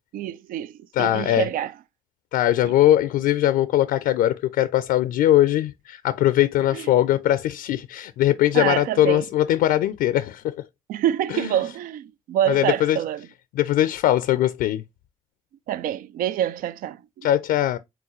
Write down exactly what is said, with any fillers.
Isso, isso. Se ele Tá, é. enxergasse. Tá, eu já vou, inclusive já vou colocar aqui agora, porque eu quero passar o dia hoje aproveitando a folga pra assistir. De repente já Ah, tá maratona uma, bem. uma temporada inteira. Que bom. Boa Mas aí depois sorte, eu, te- Solano. depois eu te falo se eu gostei. Tá bem. Beijão, tchau, tchau. Tchau, tchau.